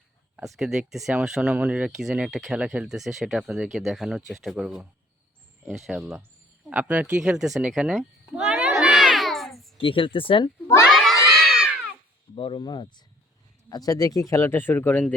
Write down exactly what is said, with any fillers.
আজকে দেখতেছি আমার সোনামণিরা কি জানি একটা খেলা খেলতেছে, সেটা আপনাদেরকে দেখানোর চেষ্টা করব ইনশাআল্লাহ। আপনারা কি খেলতেছেন এখানে? বড় মাছ। কি খেলতেছেন? বড় মাছ। বড় মাছ। আচ্ছা দেখি খেলাটা শুরু করেন।